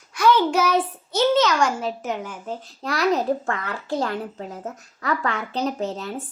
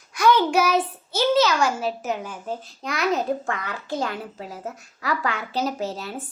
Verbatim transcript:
Hi guys, ഇന്ന് ഞാൻ വന്നിട്ടുള്ളത് ഞാനൊരു പാർക്കിലാണ് ഇപ്പോൾ ഉള്ളത്. ആ പാർക്കിൻ്റെ പേരാണ്